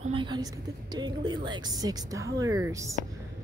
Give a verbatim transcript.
Oh my god, he's got the dingly leg, six dollars.